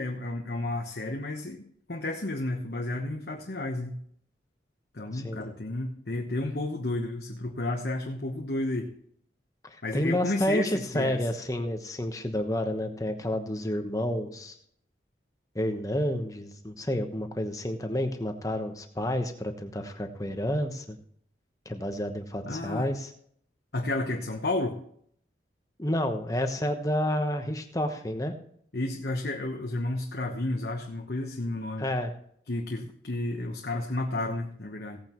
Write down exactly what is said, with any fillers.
é, é uma série, mas acontece mesmo, né? Baseado em fatos reais, né? Então, Sim. cara, tem, tem, tem um povo doido. Se procurar, você acha um povo doido aí. Mas Tem eu comecei a bastante assistir série essa. assim nesse sentido agora, né? Tem aquela dos irmãos Hernandes, não sei, alguma coisa assim também, que mataram os pais para tentar ficar com a herança, que é baseada em fatos Ah, reais. aquela que é de São Paulo? Não, essa é da Richthofen, né? Isso, eu acho que é os irmãos Cravinhos, acho, uma coisa assim o nome. É, Que, que, que os caras que mataram, né? Na verdade.